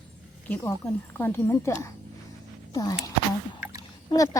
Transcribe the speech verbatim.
เก็บออกก่อนก่อนที่มันจะตายมันก็